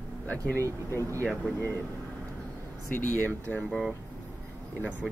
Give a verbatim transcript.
lakini ikaingia kwenye C D ya Mtembo ina